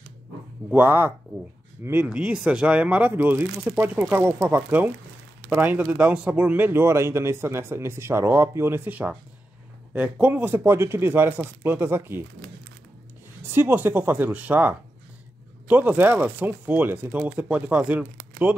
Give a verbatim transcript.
guaco, melissa já é maravilhoso. E você pode colocar o alfavacão para ainda dar um sabor melhor ainda nessa, nessa, nesse xarope ou nesse chá. É, como você pode utilizar essas plantas aqui? Se você for fazer o chá, todas elas são folhas, então você pode fazer todas